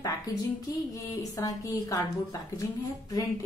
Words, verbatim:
packaging की, ये इस तरह की कार्डबोर्ड पैकेजिंग है, प्रिंट